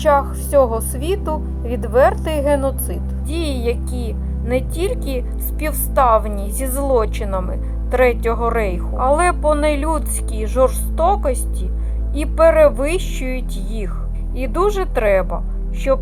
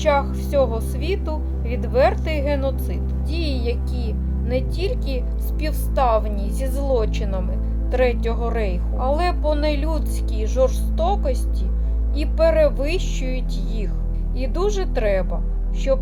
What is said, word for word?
в очах всього світу відвертий геноцид. Дії, які не тільки співставні зі злочинами Третього рейху, але по нелюдській жорстокості і перевищують їх. І дуже треба, щоб